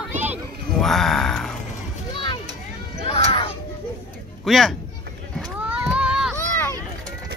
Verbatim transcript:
Wow. Kuya.